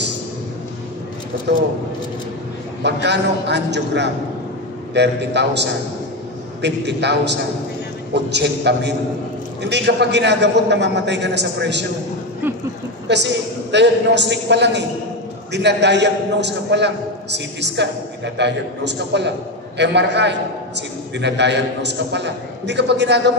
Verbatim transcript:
Totoo. Magkano angiogram? thirty thousand, fifty thousand, eighty mil. Hindi ka pa ginagamot, namamatay ka na sa presyo. Kasi diagnostic pa lang eh. Dinadiagnose ka pa lang. C T scan, dinadiagnose ka pa lang. M R I, dinadiagnose ka pa lang. Hindi ka pa ginagamot.